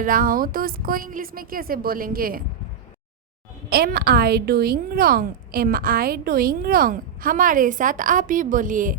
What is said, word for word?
रहा हूँ तो उसको इंग्लिश में कैसे बोलेंगे? M I doing wrong, M I doing wrong. हमारे साथ आप भी बोलिए,